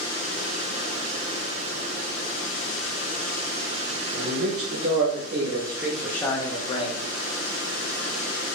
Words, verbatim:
When you reach the door of the theater, the streets were shining with rain.